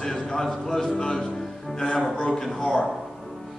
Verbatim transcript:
says God is close to those that have a broken heart.